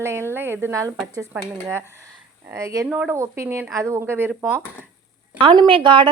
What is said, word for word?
ஆன்லைனில் எதுனாலும் பர்ச்சேஸ் பண்ணுங்கள். என்னோட ஒப்பீனியன், அது உங்கள் விருப்பம். நானுமே கார்டன்